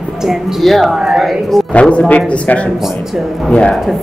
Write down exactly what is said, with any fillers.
identify. Yeah, right. That was a big discussion point. To, yeah. To